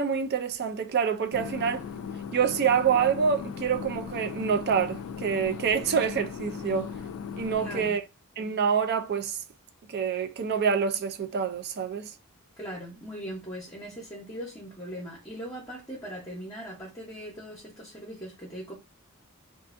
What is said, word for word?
Muy interesante, claro, porque al final yo si hago algo quiero como que notar que, que he hecho ejercicio y no Claro, que en una hora pues que, que no vea los resultados, ¿sabes? claro, muy bien, pues en ese sentido sin problema. Y luego aparte, para terminar, aparte de todos estos servicios que te he